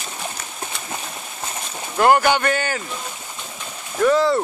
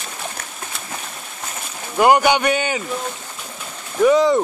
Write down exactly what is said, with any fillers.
Go, Gavin! Go!